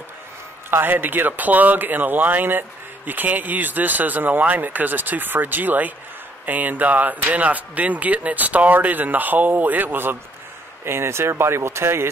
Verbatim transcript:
I had to get a plug and align it. You can't use this as an alignment because it's too fragile. And uh, then I then getting it started and the hole, it was a, and as everybody will tell you,